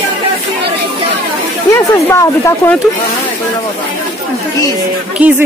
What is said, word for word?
E essas Barbie, tá quanto? quinze. quinze